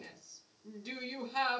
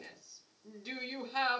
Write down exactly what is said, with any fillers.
this. Do you have